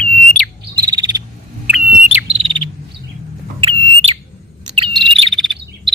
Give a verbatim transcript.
(no speech)